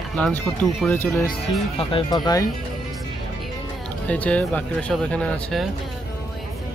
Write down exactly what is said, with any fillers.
Lunch করতে উপরে চলে এসেছি ফাঁকাই ফাঁকাই। এই যে বাকিরা সব এখানে আছে।